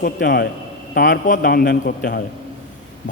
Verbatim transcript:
করতে হয়, তারপর দান ধ্যান করতে হয়।